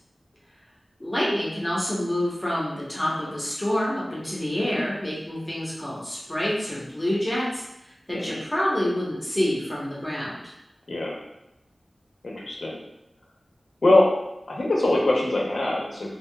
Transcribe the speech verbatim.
Lightning can also move from the top of a storm up into the air, making things called sprites or blue jets that you probably wouldn't see from the ground. Yeah, interesting. Well, I think that's all the questions I had. So